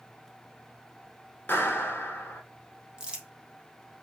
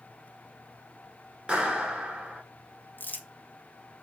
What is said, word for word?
(no speech)